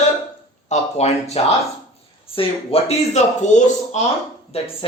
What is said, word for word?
a point charge. Say what is the force on that